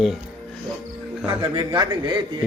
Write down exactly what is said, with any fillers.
ถ้าเกิดเป็นงานหนึ่งเดียว